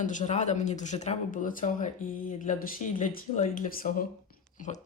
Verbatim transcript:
Дуже рада, мені дуже треба було цього і для душі, і для тіла, і для всього. От.